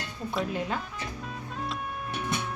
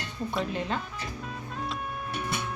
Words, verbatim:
उकडलेला.